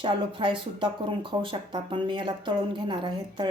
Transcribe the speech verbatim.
Shallow फ्रायसुद्धा करून खाऊ शकता, पण मी याला तळून घेणार आहे. तळ